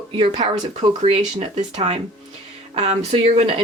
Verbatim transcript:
your powers of co-creation at this time. Um, so you're going to